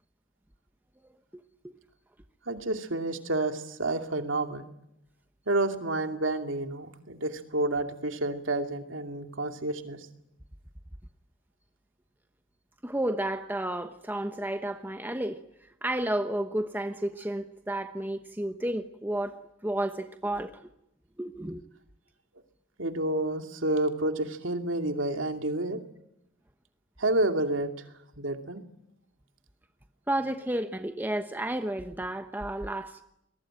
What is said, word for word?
I just finished a sci-fi novel. It was mind-bending, you know. It explored artificial intelligence and consciousness. Oh, that uh, sounds right up my alley. I love uh, good science fiction that makes you think. What was it called? It was uh, Project Hail Mary by Andy Weir. Have you ever read that one? Project Hail Mary. Yes, I read that uh, last